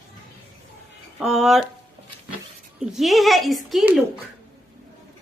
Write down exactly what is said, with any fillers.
और ये है इसकी लुक।